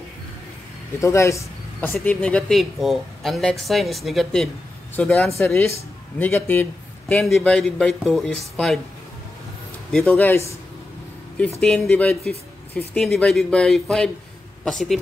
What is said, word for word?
Ito guys, positive, negative, o unlike sign is negative. So the answer is negative. ten divided by two is five. Dito guys, fifteen divided by five, positive